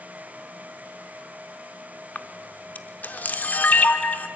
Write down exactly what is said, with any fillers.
(no speech)